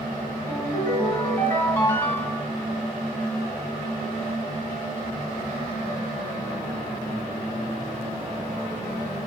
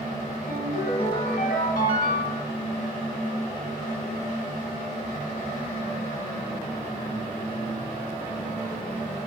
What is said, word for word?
(no speech)